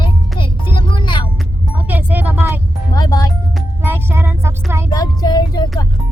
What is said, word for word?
Okay, see the moon now. Okay, say bye bye. Bye bye. Like, share and subscribe. Like, share, share, share.